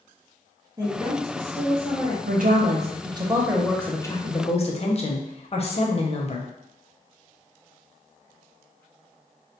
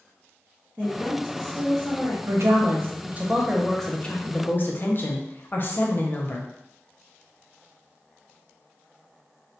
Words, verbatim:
Hey, can I say someone at pajamas, the longer it works at attracting the most attention, are seven in number.